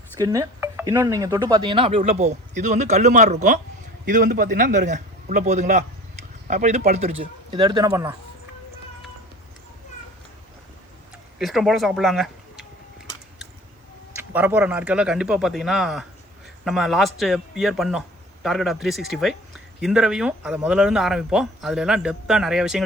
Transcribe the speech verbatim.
Skin. இன்னொன்று நீங்கள் தொட்டு பார்த்தீங்கன்னா அப்படியே உள்ளே போகும். இது வந்து கல் மாதிரி இருக்கும். இது வந்து பார்த்தீங்கன்னா இந்த இருங்க உள்ளே போகுதுங்களா, அப்போ இது பழுத்துருச்சு. இதை எடுத்து என்ன பண்ணலாம், இஷ்டம் போல் சாப்பிட்லாங்க. வரப்போகிற நாட்களில் கண்டிப்பாக பார்த்தீங்கன்னா நம்ம லாஸ்ட் இயர் பண்ணோம் target of three sixty five. இந்த ரவியும் அதை முதல்ல இருந்து ஆரம்பிப்போம். அதில் எல்லாம் டெப்த்தாக நிறைய விஷயங்கள்